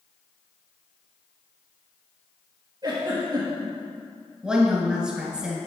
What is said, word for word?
One young muskrat said,